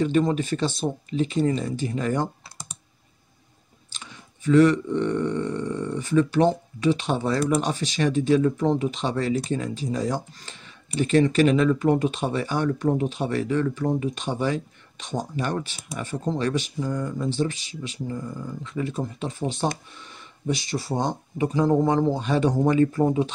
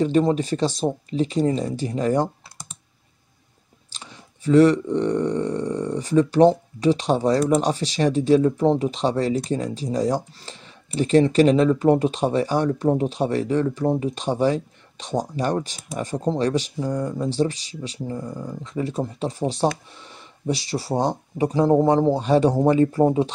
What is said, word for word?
ندير دي موديفيكاسيون اللي كاينين عندي هنايا في لو في لو بلان دو طرافاي، ولا نافيشي هادي ديال لو بلان دو طرافاي اللي كاين عندي هنايا، اللي كاين كاين هنا لو بلان دو طرافاي واحد، لو بلان دو طرافاي اثنين، لو بلان دو طرافاي ثلاثة. نعاود عافاكم غير باش ما نزربش، باش نخلي لكم حتى الفرصه باش تشوفوها. دوك هنا نورمالمون هذا هما لي بلان دو